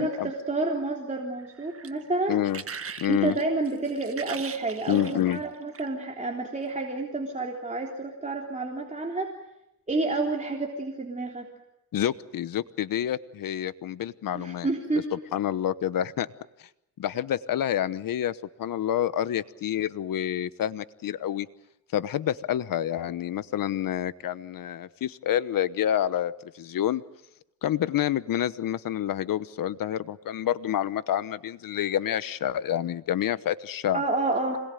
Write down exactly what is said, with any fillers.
إنك تختار مصدر موثوق مثلًا إمم، أنت إمم. دايمًا بتلجأ ليه أول حاجة، أول إمم، ما إمم. تعرف مثلًا ح أمّا تلاقي حاجة أنت مش عارفها وعايز تروح تعرف معلومات عنها، إيه أول حاجة بتيجي في دماغك؟ زوجتي، زوجتي ديّة هي قنبلة معلومات، سبحان الله كده. باحب أسألها يعني هي سبحان الله قارية كتير وفاهمة كتير أوي، فباحب أسألها يعني مثلًا كان في سؤال جِه على التلفزيون، كان برنامج منزّل مثلًا اللي هيجاوب السؤال ده هيربح، وكان برضه معلومات عامة بينزل لجميع الش يعني جميع فئات آه، الشعب. آه، آه.